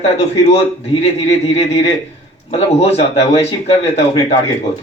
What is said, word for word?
तो फिर वो धीरे धीरे धीरे धीरे मतलब हो जाता है, वो अचीव कर लेता है अपने टारगेट को।